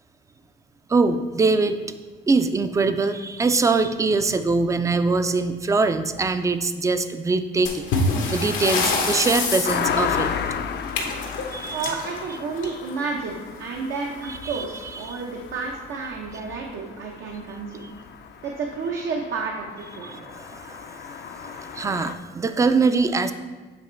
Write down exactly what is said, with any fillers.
Oh, David is incredible. I saw it years ago when I was in Florence and it's just breathtaking. The details, the sheer presence of it. Uh, I can only imagine. And then, of course, all the pasta and gelato I can consume. That's a crucial part of the food. Ha, the culinary aspect